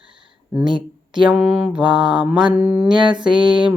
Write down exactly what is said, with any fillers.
నిత్యం వా మన్యసే